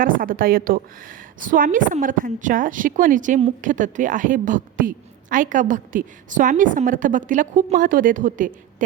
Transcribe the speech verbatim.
साधता येतो. स्वामी समर्थांच्या शिकवणीचे मुख्य तत्वे आहे भक्ती. ऐका, भक्ती. स्वामी समर्थ भक्तीला खूप महत्त्व देत होते.